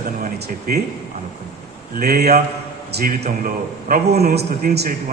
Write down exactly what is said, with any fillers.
అని చెప్పి అనుకుంది. లేయా జీవితంలో ప్రభువును స్తుతించేటువంటి